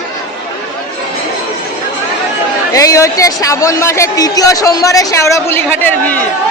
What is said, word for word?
এই হচ্ছে শ্রাবণ মাসের তৃতীয় সোমবারে শেওড়াফুলি ঘাটের ভিড়।